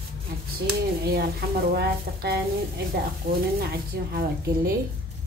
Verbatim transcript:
عجين عيال حمر واتقانين عدا أقولنا عجين حوا قلي